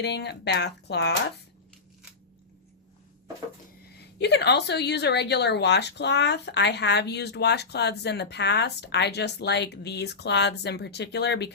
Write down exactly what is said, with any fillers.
bath cloth. You can also use a regular washcloth. I have used washcloths in the past. I just like these cloths in particular because